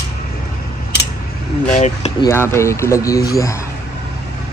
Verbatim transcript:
Light यहाँ पे एक ही लगी हुई है।